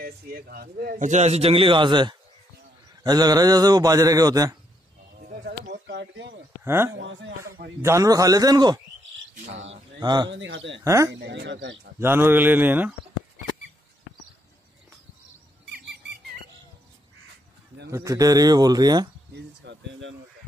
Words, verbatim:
ऐसी है घास। अच्छा ऐसी जंगली घास है, ऐसा लग रहा है जैसे वो बाजरे के होते हैं। बहुत काट दिया है, जानवर खा लेते हैं इनको। हाँ नहीं खाते हैं, जानवर के लिए नहीं है ना। टिटेरी भी बोल रही है, खाते हैं जानवर।